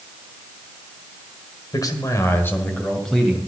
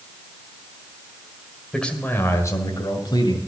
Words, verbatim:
Fixing my eyes on the girl pleading.